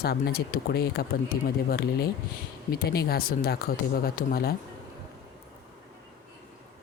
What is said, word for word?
साबणाचे तुकडे एका पंतीमध्ये भरलेले मी त्याने घासून दाखवते बघा तुम्हाला।